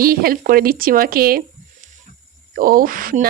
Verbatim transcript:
Help করে দিচ্ছি মাকে। ওফ না